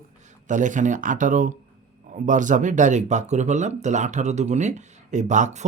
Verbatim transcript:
তাহলে এখানে আঠারো বার যাবে, ডাইরেক্ট ভাগ করে ফেললাম। তাহলে আঠারো দুগুণে এই ভাগফল